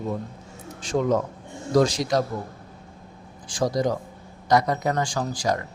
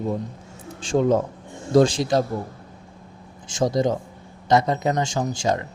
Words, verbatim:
গুণ, ষোলো দর্শিতা বউ, সতেরো টাকার কেনা সংসার।